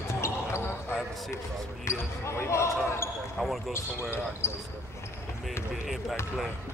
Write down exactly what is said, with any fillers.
I have a six for some years, wait my turn. I want to go somewhere I can maybe be an impact player.